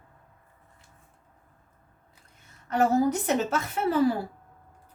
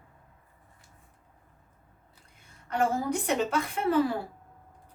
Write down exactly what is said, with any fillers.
Alors on nous dit c'est le parfait moment.